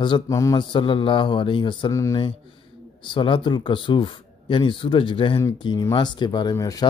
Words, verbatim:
हज़रत मोहम्मद सल्लल्लाहु अलैहि वसल्लम ने सलातुल कसूफ यानी सूरज ग्रहण की नमाज के बारे में इरशाद